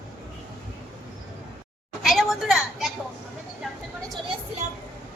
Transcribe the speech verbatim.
hello বন্ধুরা, দেখো আমরা জামশেদপুরে চলে এসেছিলাম